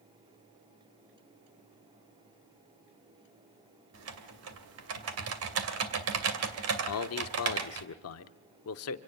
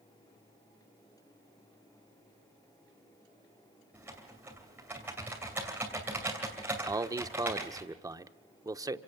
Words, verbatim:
All these qualities, he replied, will certainly